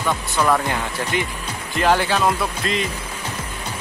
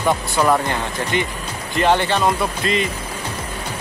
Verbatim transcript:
stok solarnya. Jadi dialihkan untuk di